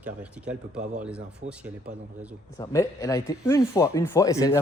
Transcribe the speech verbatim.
Car verticale ne peut pas avoir les infos si elle n'est pas dans le réseau. Ça. Mais elle a été une fois, une fois, et c'est